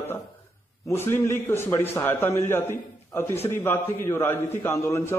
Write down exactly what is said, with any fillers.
मुस्लिम league को इसमें बड़ी सहायता मिल जाती। और तीसरी बात थी कि जो राजनीतिक आंदोलन चल